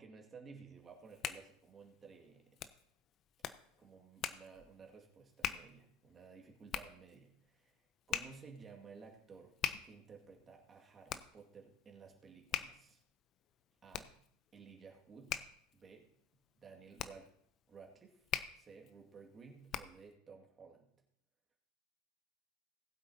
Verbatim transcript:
que no es tan difícil, voy a ponértelo así como entre, como una, una respuesta media, una dificultad media. ¿Cómo se llama el actor que interpreta a Harry Potter en las películas? A. Elijah Wood, B. Daniel Radcliffe, C. Rupert Grint o D. Tom Holland.